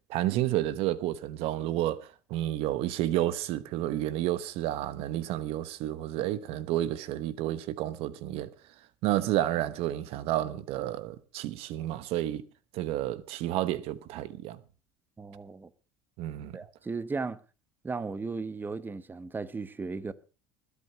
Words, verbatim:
谈薪水的这个过程中，如果你有一些优势，比如说语言的优势啊，能力上的优势，或者哎可能多一个学历，多一些工作经验，那自然而然就会影响到你的起薪嘛，所以这个起跑点就不太一样。哦，嗯，对啊，其实这样让我又有一点想再去学一个